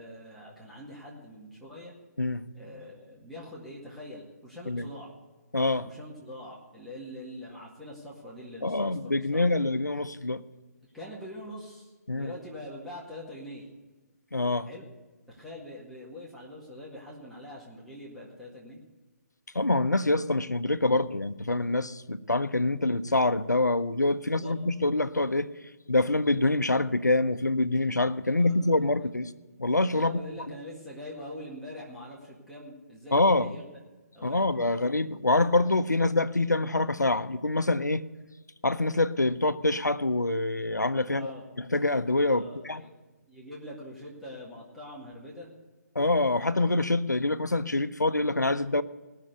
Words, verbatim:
كان عندي حد من شويه امم آه، بياخد ايه، تخيل، برشامه صداع. اه برشامه صداع اللي اللي المعفنه الصفرا دي اللي لسه اه اصفر بجنيه ولا بصراحه. بجنيه ونص دلوقتي؟ كان بجنيه ونص، امم دلوقتي بقى بيتباع ب ثلاثة جنيه. اه حلو. تخيل ب- ب- وقف على باب الصيدليه بيحاسبن عليها عشان غلي بقى ب ثلاثة جنيه. اه ما هو الناس يا اسطى مش مدركه برضو، يعني انت فاهم، الناس بتتعامل كأن انت اللي بتسعر الدواء، ويقعد في ناس ما مش بالظبط. تقول لك تقعد ايه، ده فلان بيدوني مش عارف بكام، وفلان بيدوني مش عارف بكام، انت في سوبر ماركت يا اسطى والله يا عم الشغلانه. يقول لك انا لسه جايبه اول امبارح ما اعرفش بكام، ازاي يغ- اه يغلى؟ اه اولا. بقى غريب. وعارف برضو في ناس بقى بتيجي تعمل حركه صايعه، يكون مثلا ايه، عارف الناس اللي بت- بتقعد تشحت وعامله فيها اه محتاجه ادويه اه وبتاع. ي- يجيب لك روشته مقطعه مهربده. اه او حتى من غير روشته، يجيب لك مثلا شريط فاضي يقول لك انا عايز الدواء.